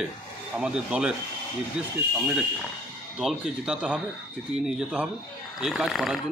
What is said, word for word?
আমাদের দলের নির্দেশকে সামনে রেখে দলকে জেতাতে হবে, জিতিয়ে নিয়ে যেতে হবে। এই কাজ করার জন্য